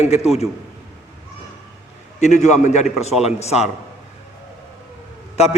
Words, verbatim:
Yang ketujuh, ini juga menjadi persoalan besar. Tapi